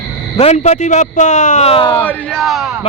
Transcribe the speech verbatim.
Ganpati Bappa Morya.